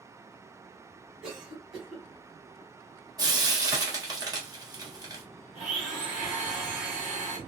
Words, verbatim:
(no speech)